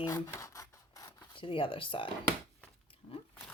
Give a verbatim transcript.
to the other side.